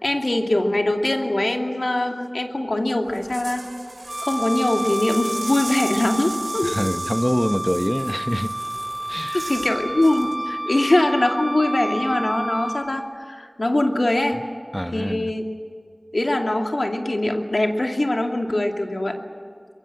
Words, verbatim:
Em thì kiểu ngày đầu tiên của em ờ, em không có nhiều cái sao ra, không có nhiều kỷ niệm vui vẻ lắm. Không có vui mà cười dữ. Thì kiểu ý là nó không vui vẻ nhưng mà nó nó sao ta, nó buồn cười ấy. À, Thì ý là nó không phải những kỷ niệm đẹp đâu nhưng mà nó buồn cười kiểu kiểu vậy.